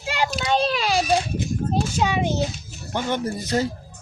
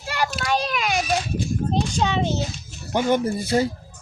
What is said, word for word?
My head. Say sorry. What, what did you say?